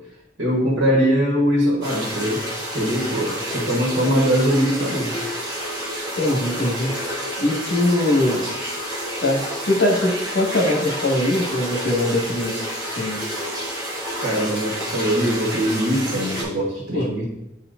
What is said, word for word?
eu compraria o isopado, entendeu? Então eu sou uma das isopado. Entendi, entendi. E tu, é, tu tá quanto é essa escola aí, que você manda aqui no cara, no livro, que eu li, por volta de três mil?